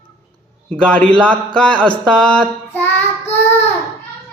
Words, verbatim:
गाडीला काय असतात? चाक.